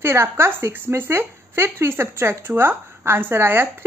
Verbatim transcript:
फिर आपका सिक्स में से फिर थ्री सब्ट्रैक्ट हुआ, आंसर आया थ्री।